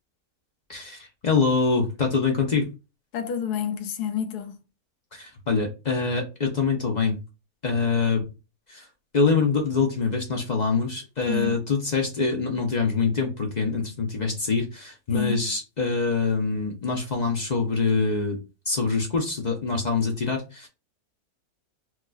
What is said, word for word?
Hello, está tudo bem contigo? Está tudo bem, Cristiano, e tu? Olha, eh, eu também estou bem. Eh, eu lembro-me da da última vez que nós falámos, eh, Sim, tu disseste, eh, não, não tivemos muito tempo porque entretanto tiveste de sair, sim, mas eh, nós falámos sobre, sobre os cursos que nós estávamos a tirar